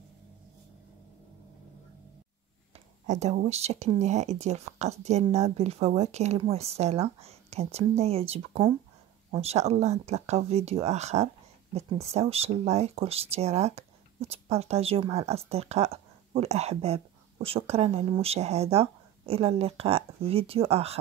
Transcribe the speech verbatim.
هذا هو الشكل النهائي ديال الفقاص ديالنا بالفواكه المعسله. كنتمنى يعجبكم، وان شاء الله نتلاقاو في فيديو اخر. ما تنساوش اللايك والاشتراك وتبارطاجيو مع الاصدقاء والاحباب، وشكرا على المشاهده، والى اللقاء في فيديو اخر.